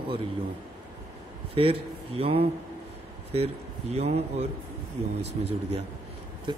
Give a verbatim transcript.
और यूं, फिर यूं, फिर यूं और यूं इसमें जुड़ गया। तो